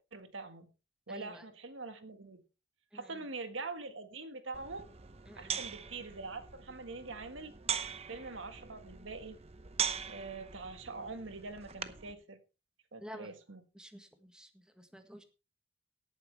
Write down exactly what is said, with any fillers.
بتاعهم، ولا أحمد أيوه. حلمي ولا محمد هنيدي، إمم، حاسة إمم. إنهم يرجعوا للقديم بتاعهم إمم، إمم. أحسن بكتير، زي عارفة محمد هنيدي عامل فيلم مع أشرف عبد الباقي آآ بتاع شقة عمري ده لمّا كان مسافر، مش لأ فاكرة م اسمه. مش مش مش ما سمعتوش.